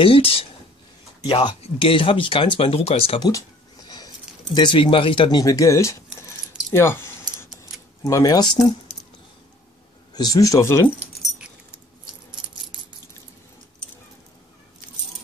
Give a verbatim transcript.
Geld, ja, Geld habe ich keins, mein Drucker ist kaputt. Deswegen mache ich das nicht mit Geld. Ja, in meinem ersten ist Süßstoff drin.